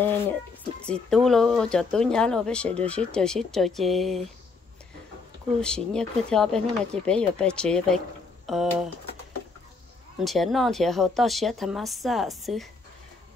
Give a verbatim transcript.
chỉ tu lo cho tu nhá lo bé sẽ được xí chờ xí chờ chị cô xí nhá cứ theo bên nó là chị bé giờ bé chị bé ờ mình sẽ non thì hậu tao sẽ tham gia xứ